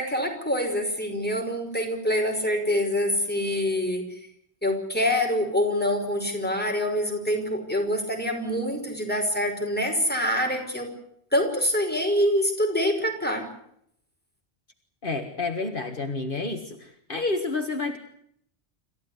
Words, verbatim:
aquela coisa, assim, eu não tenho plena certeza se eu quero ou não continuar, e ao mesmo tempo eu gostaria muito de dar certo nessa área que eu tanto sonhei e estudei para estar. É, é verdade, amiga, é isso. É isso, você vai